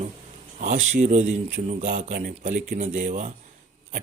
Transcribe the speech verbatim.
ఆశీర్వదించునుగాక అని పలికిన దేవా